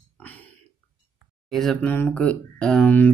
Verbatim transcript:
ഇത് നമുക്ക്